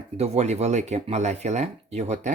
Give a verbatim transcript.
доволі велике мале філе, його теж